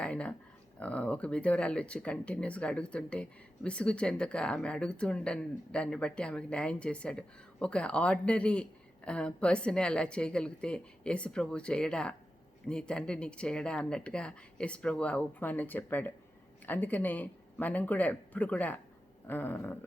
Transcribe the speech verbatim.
ఆయన ఒక విధవరాలు వచ్చి కంటిన్యూస్గా అడుగుతుంటే విసుగు చెందక ఆమె అడుగుతుండని దాన్ని బట్టి ఆమెకు న్యాయం చేశాడు. ఒక ఆర్డినరీ పర్సనే అలా చేయగలిగితే యేసుప్రభు చేయడా, నీ తండ్రి నీకు చేయడా అన్నట్టుగా యేసుప్రభు ఆ ఉపమానం చెప్పాడు. అందుకనే మనం కూడా ఎప్పుడు కూడా